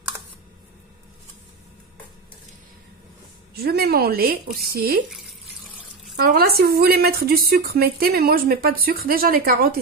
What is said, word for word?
Je mets mon lait aussi. Alors là, si vous voulez mettre du sucre, mettez, mais moi je mets pas de sucre. Déjà les carottes,